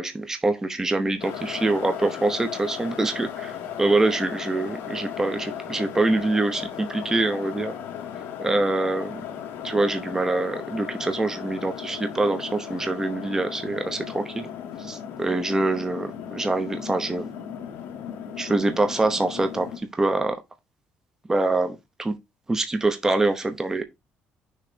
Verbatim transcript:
Je, je pense que je me suis jamais identifié au rappeur français de toute façon parce que bah voilà, je je j'ai pas j'ai j'ai pas une vie aussi compliquée, on va dire. Euh, tu vois, j'ai du mal à. De toute façon, je m'identifiais pas dans le sens où j'avais une vie assez assez tranquille et je je j'arrivais, enfin je je faisais pas face en fait un petit peu à, bah, tout tout ce qu'ils peuvent parler en fait dans les